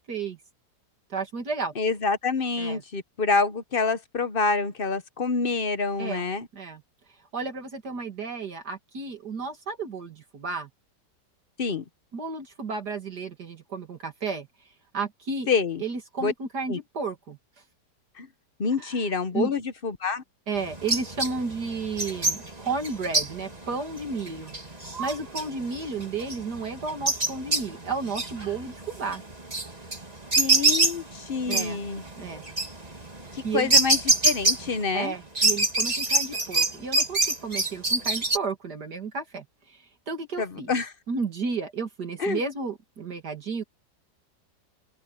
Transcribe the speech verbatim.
Fez. Então eu acho muito legal. É. Exatamente, por algo que elas provaram, que elas comeram, É, né. é. Olha, pra você ter uma ideia, aqui o nosso sabe o bolo de fubá? Sim. Bolo de fubá brasileiro que a gente come com café? Aqui Sei, eles comem com carne de porco. Mentira, um Hum. bolo de fubá? É, eles chamam de cornbread, né, pão de milho. Mas o pão de milho deles não é igual ao nosso pão de milho, é o nosso bolo de fubá. É, Gente. é. Que E coisa eles mais diferente, né. É, e eles comem com carne de porco. E eu não consigo comer aquilo com carne de porco, né, pra mim é com café. Então o que que eu Tá bom. fiz? Um dia eu fui nesse mesmo mercadinho